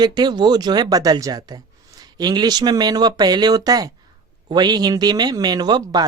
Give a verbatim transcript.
Subject है वो जो है बदल जाता है। इंग्लिश में मेन वर्ब पहले होता है, वही हिंदी में मेन वर्ब बाद